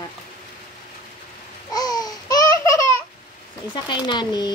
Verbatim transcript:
So, isa kay Nani.